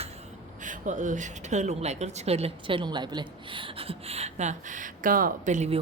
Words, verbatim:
ว่าเออเธอหลงไหลก็เชิญเลยเชิญหลงไหลไปเลยนะก็เป็นรีวิว